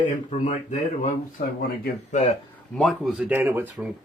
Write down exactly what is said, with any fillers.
And promote that, I also want to give uh, Michael Zdanowicz from